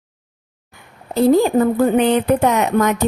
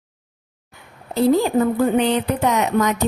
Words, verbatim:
ഇനി നമുക്ക് നേരത്തെ മാറ്റി